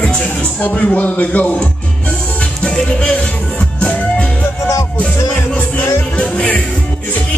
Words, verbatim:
It's probably one of the gold. In the bedroom. Looking out for Jay.